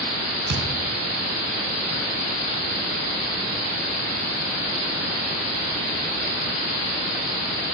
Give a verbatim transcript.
(no speech)